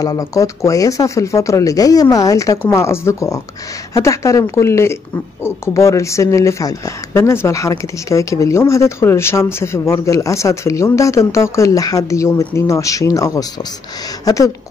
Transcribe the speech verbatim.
علاقات كويسة في الفترة اللي جاية مع عيلتك ومع أصدقائك. هتحترم كل كبار السن اللي في عيلتك. بالنسبة لحركة الكواكب اليوم، هتدخل الشمس في برج الأسد في اليوم ده، هتنتقل لحد يوم اتنين وعشرين أغسطس. هتكون